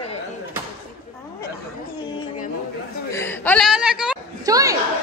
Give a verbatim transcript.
Hola, hola, ¿cómo? ¡Chuy!